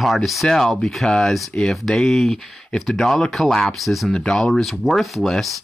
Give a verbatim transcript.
hard to sell, because if they if the dollar collapses and the dollar is worthless,